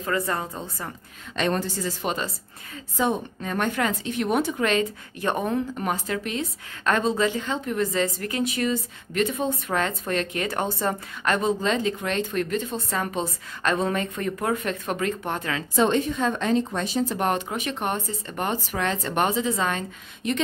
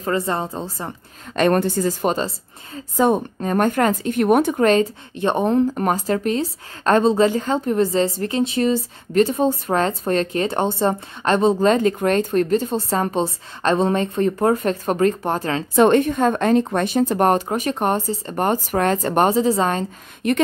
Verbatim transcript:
for result also. I want to see these photos. So, uh, my friends, if you want to create your own masterpiece, I will gladly help you with this. We can choose beautiful threads for your kit. Also, I will gladly create for you beautiful samples. I will make for you perfect fabric pattern. So, if you have any questions about crochet courses, about threads, about the design, you can